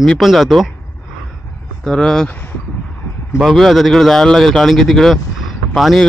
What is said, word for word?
मी पण जातो. तर बघूया आता तिकडे जायला लागेल कारण की तिकडं पाणी